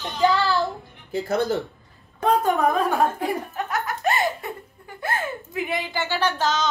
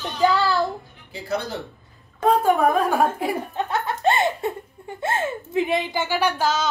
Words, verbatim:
যাও কে খাবে তো তো বাবা ভাত খেয়ে বিরিয়ানি টাকাটা দাও।